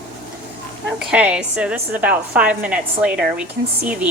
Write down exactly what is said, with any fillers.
Okay, so this is about five minutes later. We can see the